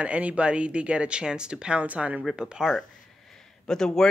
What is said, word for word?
anybody they get a chance to pounce on and rip apart. But the word